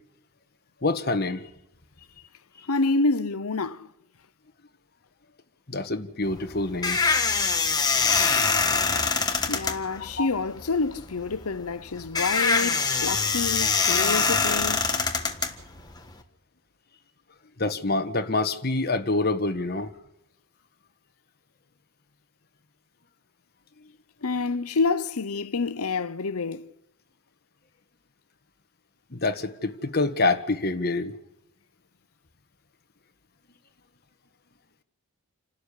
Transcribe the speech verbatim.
What's her name? Her name is Luna. That's a beautiful name. Yeah, she also looks beautiful, like she's white, fluffy, creative. That's mu- that must be adorable, you know. And she loves sleeping everywhere. That's a typical cat behavior.